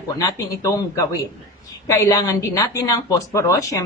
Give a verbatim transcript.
po natin itong gawin. Kailangan din natin ng phosphorus.